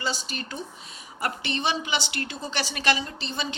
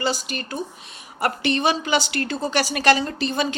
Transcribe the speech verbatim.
Plus T to. अब T one plus T to को कैसे निकालेंगे, टी वन